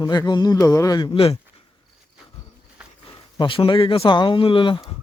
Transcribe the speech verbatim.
ഭക്ഷണമൊക്കെ ഒന്നുമില്ല വേറെ കാര്യം അല്ലേ? ഭക്ഷണമൊക്കെ സാധനമൊന്നുമില്ലല്ലോ.